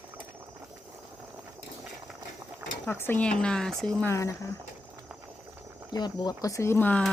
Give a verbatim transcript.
ผักสะแยงนาซื้อมานะคะยอดบวบก็ซื้อมา